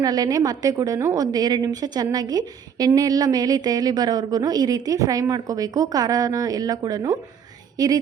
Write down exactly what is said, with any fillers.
ನಲ್ಲೇ ಮತ್ತೆ ಕೂಡ ಒಂದು ಎರಡು ನಿಮಿಷ ಚೆನ್ನಾಗಿ ಎಣ್ಣೆ ಎಲ್ಲ ಮೇಲೆ ತೇಲಿ ಬರೋವರೆಗೂ ಈ ರೀತಿ ಫ್ರೈ ಮಾಡ್ಕೋಬೇಕು ಖಾರನ ಎಲ್ಲ ಕೂಡ ಈ ರೀತಿ